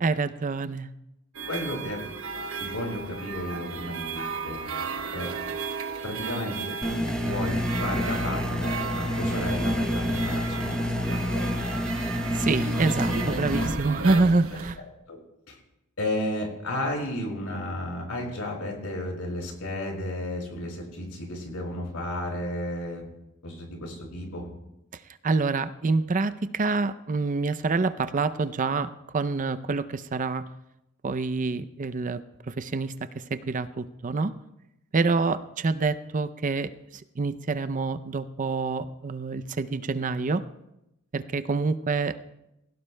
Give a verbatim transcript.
Hai ragione. Quello che ti voglio capire ultimamente è praticamente tu vuoi fare da parte a tua sorella per la Sì, esatto, bravissimo. Perfetto. Ehm, hai una hai già avete delle schede sugli esercizi che si devono fare, cose di questo tipo? Allora, in pratica, mhmm, mia sorella ha parlato già con quello che sarà poi il professionista che seguirà tutto, no, però ci ha detto che s inizieremo dopo, uhm, il sei di gennaio, perché comunque